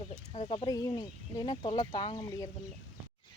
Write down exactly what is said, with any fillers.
அதுக்கப்புறம் ஈவினிங் இல்லைன்னா தொல்லை தாங்க முடியறதில்ல.